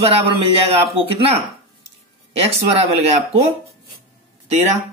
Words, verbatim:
बराबर मिल जाएगा आपको कितना, x बराबर मिल गया आपको तेरह।